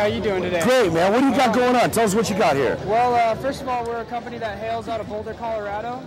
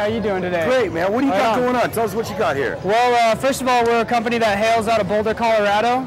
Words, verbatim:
How you doing today? Great, man. What do you got going on? Tell us what you got here. Well, uh, first of all, we're a company that hails out of Boulder, Colorado.